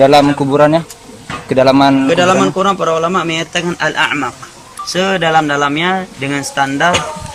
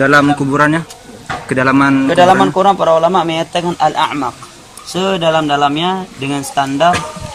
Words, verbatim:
Dalam kuburannya, kedalaman kedalaman kuburan para ulama mengatakan al-a'maq, sedalam-dalamnya dengan standar